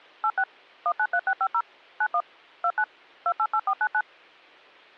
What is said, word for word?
(no speech)